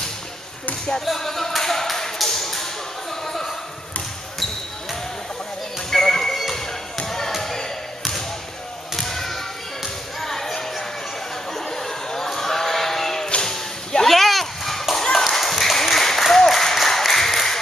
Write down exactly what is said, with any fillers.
Shot.